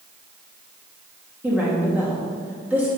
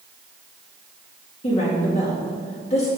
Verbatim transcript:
He rang the bell. This